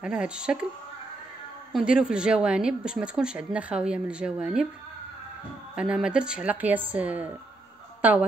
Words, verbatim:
على هذا الشكل ونديرو في الجوانب باش ما تكونش عندنا خاويه من الجوانب. انا ما درتش على قياس الطاوه